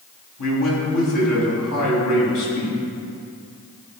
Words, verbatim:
We went with it at a high rate of speed.